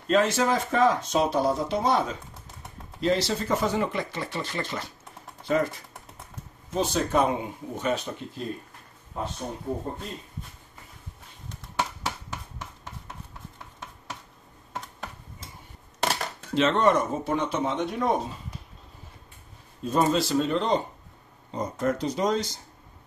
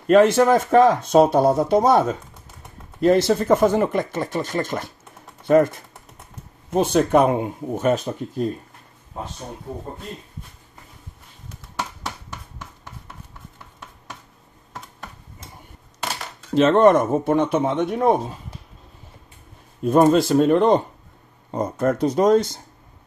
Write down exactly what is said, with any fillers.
E aí você vai ficar, solta lá da tomada. E aí você fica fazendo clec, clec, clec, clec, clec. Certo? Vou secar um, o resto aqui que passou um pouco aqui. E agora, ó, vou pôr na tomada de novo. E vamos ver se melhorou. Ó, aperta os dois.